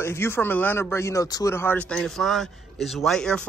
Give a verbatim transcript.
If you from Atlanta, bro, you know two of the hardest things to find is white Air Force.